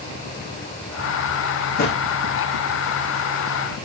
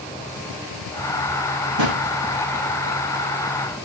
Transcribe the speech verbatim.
(no speech)